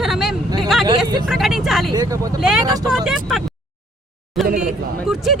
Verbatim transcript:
ప్రకటించాలి, లేకపోతే కుర్చీ